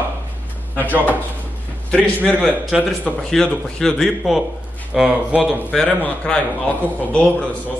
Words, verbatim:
Znači opet, tri šmirgle, četiristo, pa hiljadu, pa hiljadu i po, vodom peremo, na kraju alkohol dobro da se